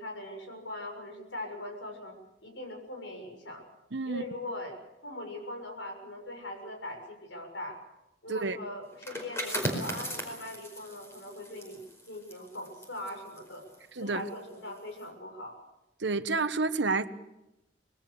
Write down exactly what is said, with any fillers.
他的人生观啊，或者是价值观造成一定的负面影响。因为嗯，如果父母离婚的话，可能对孩子的打击比较大。如果对。说身边的人说啊，你爸妈离婚了，可能会对你进行讽刺啊什么的，是的。对孩子的成长非常不好。对，这样说起来